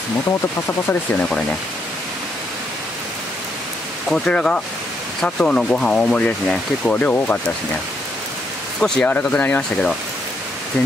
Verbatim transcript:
もともとパサパサですよね、これね。こちらが佐藤のご飯大盛りですね。結構量多かったですね。少し柔らかくなりましたけど、